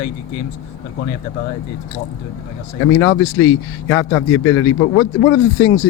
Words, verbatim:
games, they're going to have to ability to pop and do it in the bigger side. I mean, obviously you have to have the ability, but what what are the things that